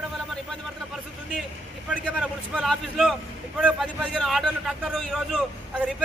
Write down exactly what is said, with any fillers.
వల్ల మన ఇబ్బంది పడుతున్న పరిస్థితి ఉంది. ఇప్పటికే మన మున్సిపల్ ఆఫీస్ లో ఇప్పుడే పది పదిహేను ఆటోలు ట్రాక్టర్లు ఈ రోజు